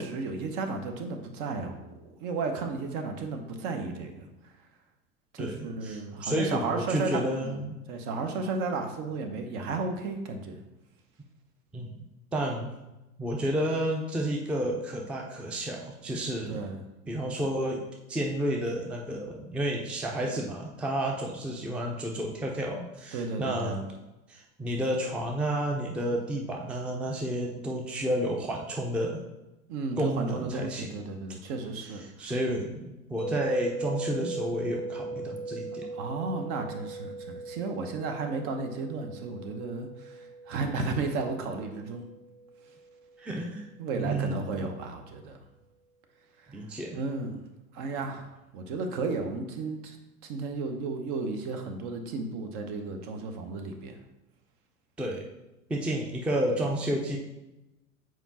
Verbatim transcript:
实有一些家长就真的不在啊，因为我也看到一些家长真的不在意这个。就是好像小孩摔摔打，对小孩摔摔打打似乎也没也还 OK 感觉。嗯，但我觉得这是一个可大可小，就是比方说尖锐的那个，因为小孩子嘛，他总是喜欢走走跳跳。对对对。那你的床啊，你的地板啊，那些都需要有缓冲的功能才行。对对对，确实是。所以。我在装修的时候，我也有考虑到这一点。哦，那真是真，其实我现在还没到那阶段，所以我觉得还还没在我考虑之中。未来可能会有吧，我觉得。理解。嗯，哎呀，我觉得可以，我们今今天又又又有一些很多的进步在这个装修房子里边。对，毕竟一个装修机。